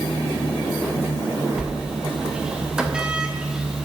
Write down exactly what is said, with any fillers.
(no speech)